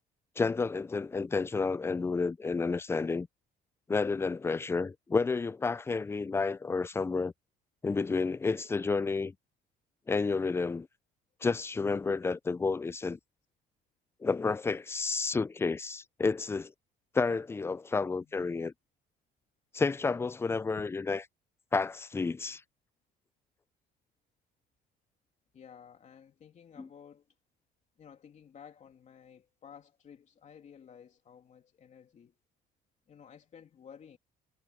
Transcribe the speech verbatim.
gentle, inten- intentional, and rooted in understanding rather than pressure. Whether you pack heavy, light, or somewhere in between, it's the journey and your rhythm. Just remember that the goal isn't the perfect suitcase. It's the clarity of travel carrying it. Safe travels whenever your next path leads. Yeah, and thinking about, you know, thinking back on my past trips, I realized how much energy, you know, I spent worrying.